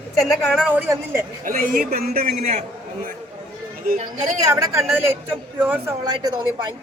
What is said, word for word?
ചെന്നെ കാണാൻ ഓടി വന്നില്ലേ? അല്ല, ഈ ബന്ധം എങ്ങനെയാ? എനിക്ക് അവിടെ കണ്ടതിൽ ഏറ്റവും പ്യുവർ സോളായിട്ട് തോന്നി.